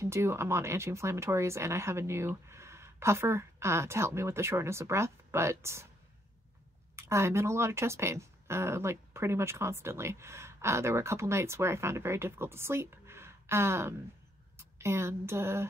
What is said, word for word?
can do. I'm on anti-inflammatories and I have a new puffer uh, to help me with the shortness of breath, but I'm in a lot of chest pain, uh, like pretty much constantly. Uh, there were a couple nights where I found it very difficult to sleep, um, and uh,